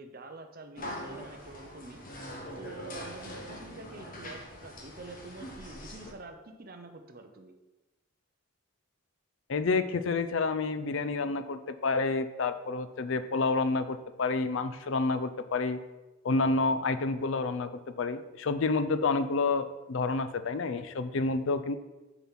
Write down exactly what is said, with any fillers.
ডাল আর চাল মিক্স করে আমি করি তাহলে তুমি খিচুড়ি ছাড়া আর কি কি রান্না করতে পারো তুমি? এই যে খিচুড়ি ছাড়া আমি বিরিয়ানি রান্না করতে পারি, তারপর হচ্ছে যে পোলাও রান্না করতে পারি, মাংস রান্না করতে পারি, অন্যান্য আইটেম গুলো রান্না করতে পারি। সবজির মধ্যে তো অনেকগুলো ধরন আছে, তাই না? এই সবজির মধ্যেও কিন্তু